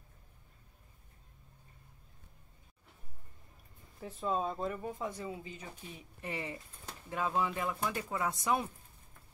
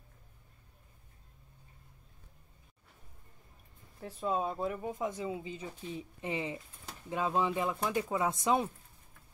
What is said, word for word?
Pessoal, agora eu vou fazer um vídeo aqui, é, gravando ela com a decoração.